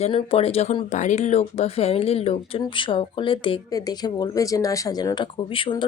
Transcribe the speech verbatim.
সাজানোর পরে যখন বাড়ির লোক বা ফ্যামিলির লোকজন সকলে দেখবে, দেখে বলবে যে না সাজানোটা খুবই সুন্দর